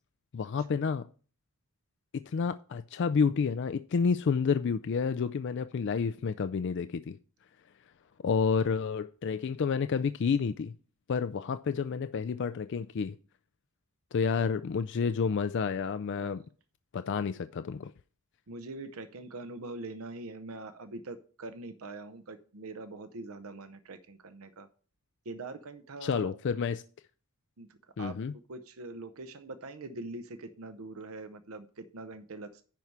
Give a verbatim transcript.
वहाँ पे ना इतना अच्छा ब्यूटी है ना, इतनी सुंदर ब्यूटी है जो कि मैंने अपनी लाइफ में कभी नहीं देखी थी। और ट्रैकिंग तो मैंने कभी की ही नहीं थी, पर वहाँ पे जब मैंने पहली बार ट्रैकिंग की, तो यार मुझे जो मज़ा आया मैं बता नहीं सकता तुमको। मुझे भी ट्रैकिंग का अनुभव लेना ही है। मैं अभी तक कर नहीं पाया हूँ, बट मेरा बहुत ही ज्यादा मन है ट्रैकिंग करने का। केदारकंठा। चलो फिर मैं इस हम्म आप हम्म। कुछ लोकेशन बताएंगे? दिल्ली से कितना दूर है, मतलब कितना घंटे लग